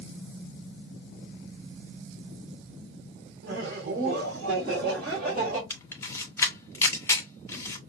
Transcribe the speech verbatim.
(no speech)